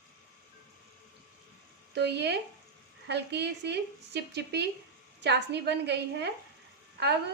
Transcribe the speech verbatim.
तो ये हल्की सी चिपचिपी चाशनी बन गई है। अब